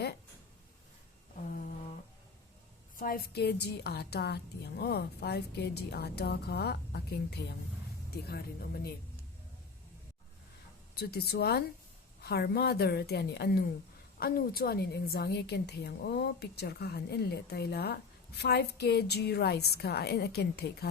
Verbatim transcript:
five kilograms ata tiang o five kilograms ata kha aking theyang ti kharin omani chuti chuan her mother tiani anu anu chuanin engzange ken theyang o picture kha han en le taila five kilograms rice kha en ken thei kha